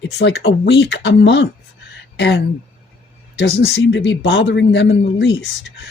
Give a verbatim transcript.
it's like a week a month, and doesn't seem to be bothering them in the least.